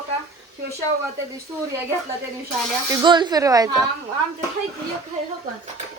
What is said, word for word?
ह्यो शेवगा त्या दिवशी सूर्या घेतला त्या दिवशी आल्या गोल फिरवायचा आमच्या हायची एक हाय होता